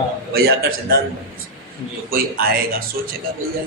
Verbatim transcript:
भैया का सिद्धांत तो कोई आएगा सोचेगा भैया